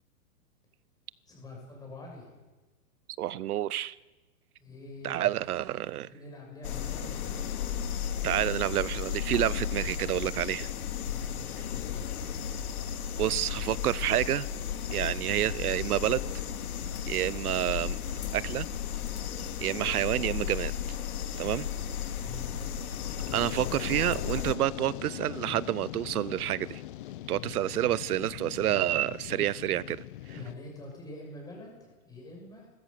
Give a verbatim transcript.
صباح الفل ابو علي. صباح النور. ايه تعالى فاضي نلعب لعبة كده؟ تعالى نلعب لعبة حلوة دي، في لعبة في دماغي كده أقول لك عليها. ايه؟ بص، هفكر في حاجة. يعني هي يا إما بلد، يا إما أكلة، يا إما حيوان، يا إما جماد. تمام. أنا هفكر فيها وأنت بقى تقعد تسأل لحد ما توصل للحاجة دي. تقعد تسأل أسئلة، بس لازم تبقى أسئلة سريعة سريعة كده. يعني انت قلت لي يا اما بلد يا اما